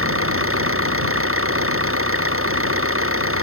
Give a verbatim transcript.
(no speech)